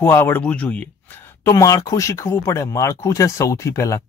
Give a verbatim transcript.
માળખું આવડવું જોઈએ. તો માળખું શીખવું પડે. માળખું છે સૌથી પહેલા